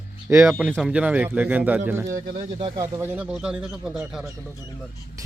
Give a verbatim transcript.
ਇਹ ਆਪਣੀ ਸਮਝਣਾ ਵੇਖ ਲੈ ਕੇ ਅੰਦਾਜ਼ੇ ਨਾਲ ਜਿੱਦਾਂ ਕੱਦ ਵਜੇ ਨਾ ਬਹੁਤਾ ਨਹੀਂ ਤਾਂ ਪੰਦਰਾਂ ਅਠਾਰਾਂ ਕਿਲੋ ਦੂਰੀ ਮਰਜ਼ੀ।